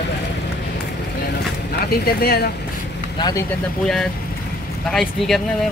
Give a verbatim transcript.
Ayan o. Nakatinted na yan o. Nakatinted na po yan. Naka-sticker na.